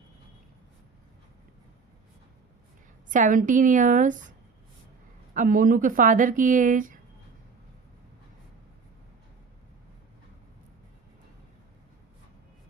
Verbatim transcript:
Seventeen years. अब मोनू के father की एज